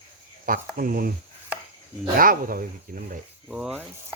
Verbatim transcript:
ปักมันมุนยาวบ่เท่าไปกินน้ำใดโอ้ย